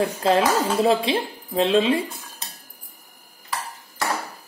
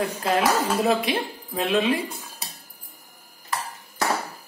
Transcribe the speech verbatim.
ఇందులోకి వెల్లుల్లి,